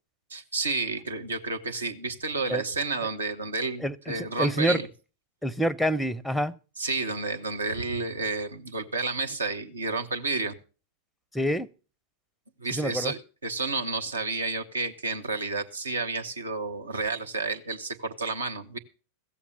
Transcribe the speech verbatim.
Sí, cre- yo creo que sí. ¿Viste lo de la Eh, escena donde, donde él el, el eh, se- el rompe señor, el... el señor Candy, ajá, Sí, donde, donde él eh, golpea la mesa y, y rompe el vidrio. sí, sí, sí me ¿Viste? Eso, acuerdo. eso no, no sabía yo que, que en realidad sí había sido real. O sea, él, él se cortó la mano. Vi-